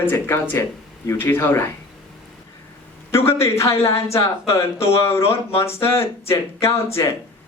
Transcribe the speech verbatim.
เจ็ดเก้าเจ็ดอยู่ที่เท่าไหร่ดูคติไทยแลนด์จะเปิดตัวรถ Monster เจ็ดเก้าเจ็ด